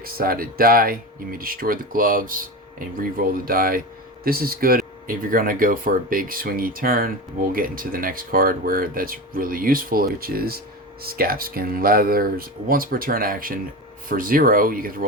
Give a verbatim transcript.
six-sided die. You may destroy the gloves and re-roll the die. This is good if you're going to go for a big swingy turn. We'll get into the next card where that's really useful, which is Scabskin Leather's once per turn action. For zero, you get to roll